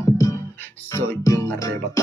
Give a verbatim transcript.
Soy un arrebatado.